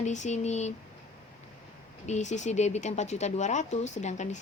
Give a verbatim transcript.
di sini di sisi debit empat juta dua ratus ribu, sedangkan di